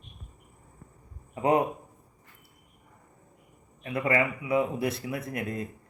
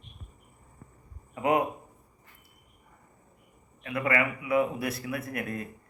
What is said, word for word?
അപ്പോൾ എന്താ പറയാൻ എന്താ ഉദ്ദേശിക്കുന്നത് വെച്ച് കഴിഞ്ഞാൽ